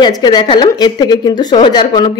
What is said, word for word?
আজকে দেখালাম, এর থেকে কিন্তু সহজ আর কোনো